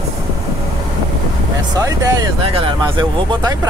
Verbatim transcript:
É só ideias, né, galera? Mas eu vou botar em prática.